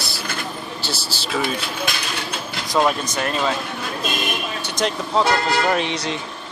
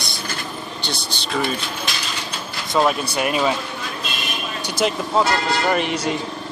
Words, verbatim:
just screwed. That's all I can say anyway. To take the pot off is very easy.